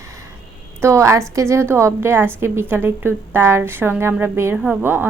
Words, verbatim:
তো আজকে যেহেতু অফ ডে, আজকে বিকালে একটু তার সঙ্গে আমরা বের হব।